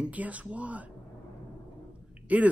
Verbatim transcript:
And guess what? It is